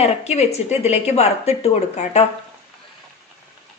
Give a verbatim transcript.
ഇറക്കി വെച്ചിട്ട് ഇതിലേക്ക് വറുത്തിട്ട് കൊടുക്കാം കേട്ടോ.